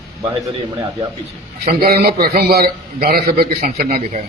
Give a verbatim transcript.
બાહેધરી એમણે આજે આપી છે. શંકરણમાં પ્રથમવાર ધારાસભ્ય કે સાંસદ ના દેખાયા.